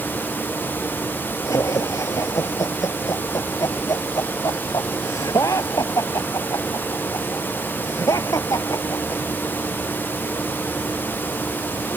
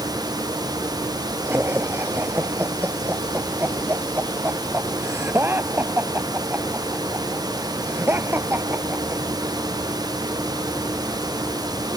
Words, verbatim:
(no speech)